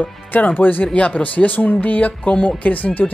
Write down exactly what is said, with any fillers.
Claro, me puedes decir, ya, pero si es un día, ¿cómo quieres sentirte